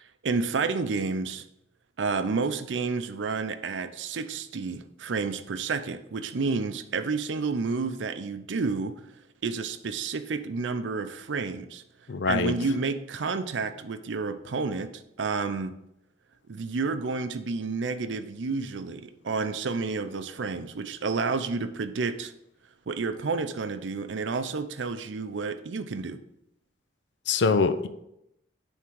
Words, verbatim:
In fighting games, uh, most games run at sixty frames per second, which means every single move that you do is a specific number of frames. And when Right. you make contact with your opponent, um, you're going to be negative usually on so many of those frames, which allows you to predict what your opponent's going to do, and it also tells you what you can do. So